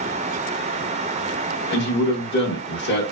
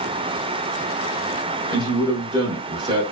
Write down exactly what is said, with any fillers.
And he would have done with that